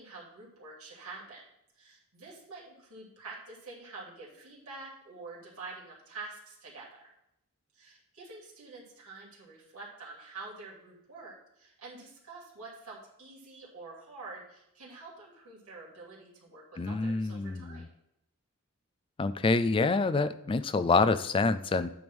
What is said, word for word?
how group work should happen. This might include practicing how to give feedback or dividing up tasks together. Giving students time to reflect on how their group worked and discuss what felt easy or hard can help improve their ability to work with others over Mm. time. Okay, yeah, that makes a lot of sense. And